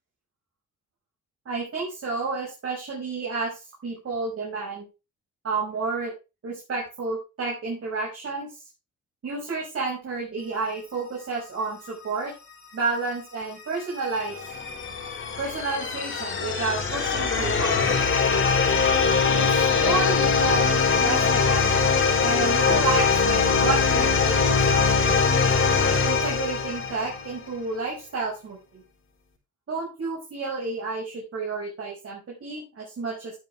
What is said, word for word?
I think so, especially as people demand uh, more respectful tech interactions. User centered A I focuses on support, balance, and personalized personalization without pushing too hard. It's more human, less mechanical, and it aligns with what people expect, integrating tech into lifestyle smoothly. Don't you feel A I should prioritize empathy as much as